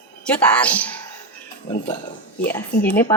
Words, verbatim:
jutaan. Mantap. Iya, segini Pak.